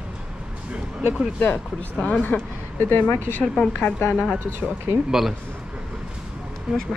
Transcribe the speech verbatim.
لە کوردستان کوردستان لە دەرما کێشەر بەم کارتدانە هاتوچوو ئەەکەین بەڵێ